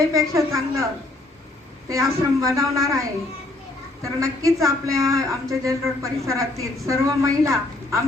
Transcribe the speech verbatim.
पेक्षा चांगलं ते आश्रम बनवणार आहे. तर नक्कीच आपल्या आमच्या जेल रोड परिसरातील सर्व महिला